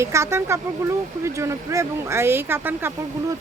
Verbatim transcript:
এই কাতান কাপড়গুলো খুবই জনপ্রিয় এবং এই কাতান কাপড়গুলো